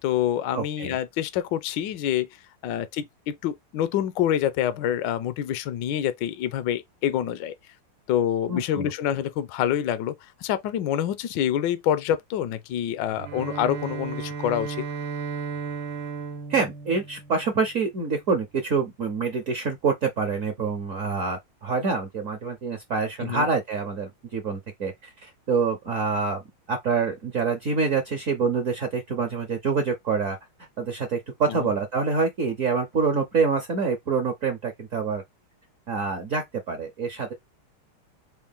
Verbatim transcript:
তো আমি ওকে। আ চেষ্টা করছি যে আ ঠিক একটু নতুন করে যাতে আবার আ মোটিভেশন নিয়ে যাতে এভাবে এগোনো যায়। তো হুম, হুম। বিষয়গুলো শুনে আসলে খুব ভালোই লাগলো। আচ্ছা আপনার কি মনে হচ্ছে যে এগুলোই পর্যাপ্ত নাকি আ অনু আরো কোনো, কোনো কিছু করা উচিত? হ্যাঁ, এর পাশাপাশি দেখুন কিছু মে মেডিটেশন করতে পারেন এবং আ হয় না যে মাঝে, মাঝে হু, ইন্সপিরেশন হু। হারায় যায় আমাদের জীবন থেকে। তো আ আপনার যারা জিমে যাচ্ছে সেই বন্ধুদের সাথে একটু মাঝে, মাঝে যোগাযোগ করা, তাদের সাথে একটু কথা হুম, বলা। তাহলে হয় কি যে আমার পুরনো প্রেম আছে না? এই পুরনো প্রেমটা কিন্তু আবার আ জাগতে পারে। এর সাথে